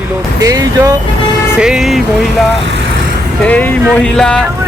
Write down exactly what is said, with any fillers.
এই যে সেই মহিলা সেই মহিলা